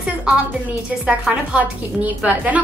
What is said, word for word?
This is aren't the neatest. They're kind of hard to keep neat, but they're not